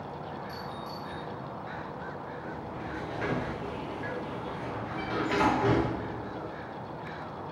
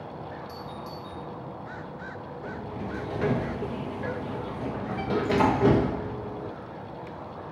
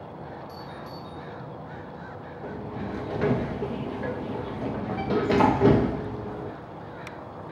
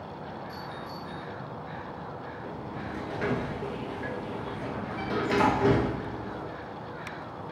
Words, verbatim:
(no speech)